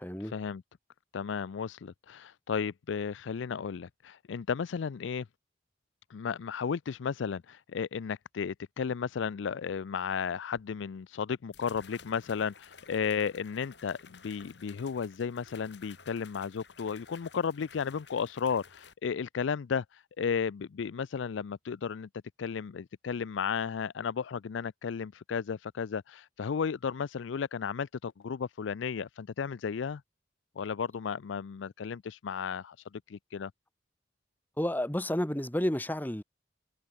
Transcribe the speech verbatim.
فاهمني؟ فهمتك، تمام وصلت. طيب آه، خلّيني أقول لك، أنت مثلًا إيه ما ما حاولتش مثلًا آآ إنّك ت تتكلّم مثلًا ل آآ مع حد من صديق مُقرّب ليك مثلًا آآ إن أنت بي بي هو إزاي مثلًا بيتكلّم مع زوجته، يكون مُقرّب ليك يعني بينكم أسرار، آآ الكلام ده آآ ب ب مثلًا لمّا بتقدر إن أنت تتكلّم تتكلّم معاها، أنا باُحرَج إن أنا أتكلّم في كذا، فكذا، فهو يقدر مثلًا يقول لك أنا عملت تجربة فُلانية، فأنت تعمل زيّها والّا برضه ما ما ما اتكلّمتش مع صديق ليك كده؟ هو بُص، أنا بالنسبة لي مشاعر ال